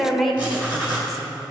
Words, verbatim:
Jeremy.